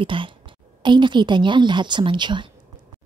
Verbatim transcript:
ospital, ay nakita niya ang lahat sa mansyon.